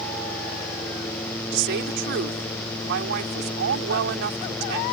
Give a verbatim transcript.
To say the truth, my wife was all well enough content